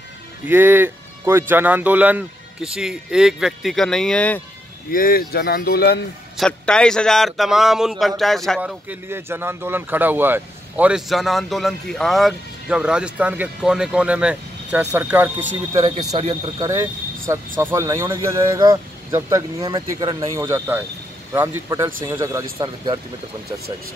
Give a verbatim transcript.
ये कोई जन आंदोलन किसी एक व्यक्ति का नहीं है, ये जन आंदोलन सत्ताईस हजार तमाम उन पंचायत परिवारों के लिए जन आंदोलन खड़ा हुआ है। और इस जन आंदोलन की आग जब राजस्थान के कोने कोने में, चाहे सरकार किसी भी तरह के षड्यंत्र करे, सफल नहीं होने दिया जाएगा जब तक नियमितीकरण नहीं हो जाता है। रामजीत पटेल, संयोजक, राजस्थान विद्यार्थी मित्र पंचायत समिति।